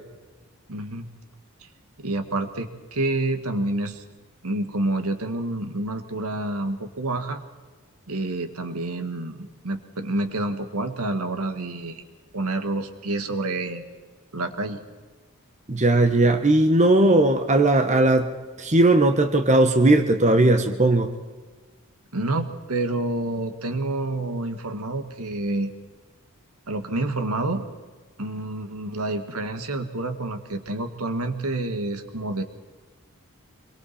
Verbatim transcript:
Ujú. Y aparte que también es, mm, como yo tengo un- una altura un poco baja, eh, también me, me queda un poco alta a la hora de poner los pies sobre la calle. Ya, ya. Y no, a la, a la Giro no te ha tocado subirte todavía, supongo. No, pero tengo informado que, a lo que me he informado, mm, la diferencia de altura con la que tengo actualmente es como de